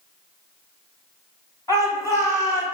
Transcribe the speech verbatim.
(no speech)